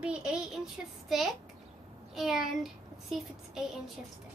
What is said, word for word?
Be eight inches thick, and let's see if it's eight inches thick.